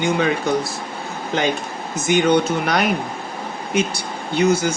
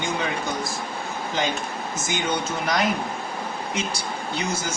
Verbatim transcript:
numericals like zero to nine. It uses